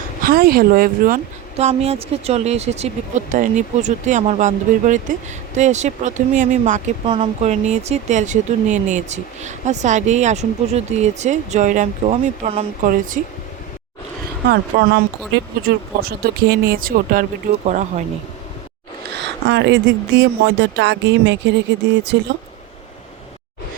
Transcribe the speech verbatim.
Hi hello everyone. তো আমি আজকে চলে এসেছি বিপত্তারিণী পুজোতে আমার বান্ধবীর বাড়িতে। তো এসে প্রথমেই আমি মাকে প্রণাম করে নিয়েছি, তেল সেতু নিয়ে নিয়েছি, আর সাইডেই আসন পুজো দিয়েছে জয়রামকেও আমি প্রণাম করেছি, আর প্রণাম করে পুজোর প্রসাদও খেয়ে নিয়েছি, ওটা আর ভিডিও করা হয়নি। আর এদিক দিয়ে ময়দাটা আগেই মেখে রেখে দিয়েছিল।